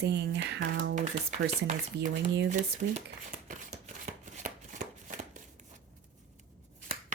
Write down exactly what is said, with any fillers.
seeing how this person is viewing you this week.